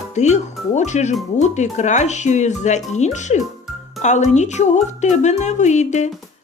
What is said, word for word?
Ти хочеш бути кращою за інших, але нічого в тебе не вийде.